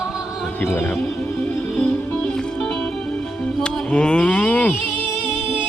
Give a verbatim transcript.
ชิมกันนะครับอืม